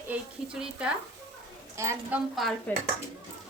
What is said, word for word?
এই খিচুড়িটা একদম পারফেক্ট।